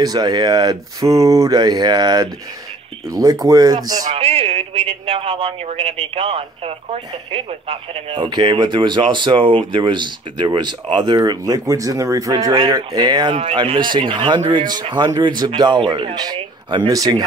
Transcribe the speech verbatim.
I had food, I had liquids. Well, the food, we didn't know how long you were going to be gone, so of course the food was not fit in those. Okay, but there was also there was there was other liquids in the refrigerator, and I'm missing hundreds hundreds of dollars. I'm missing